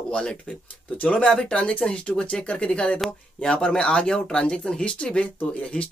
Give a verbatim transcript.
Wallet पे। तो चलो मैं अभी ट्रांजेक्शन हिस्ट्री को चेक करके दिखा देता हूँ। यहाँ पर मैं आ गया हूँ ट्रांजेक्शन हिस्ट्री पे, तो ये हिस्ट्री